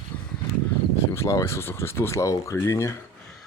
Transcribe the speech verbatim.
Всім слава Ісусу Христу, слава Україні!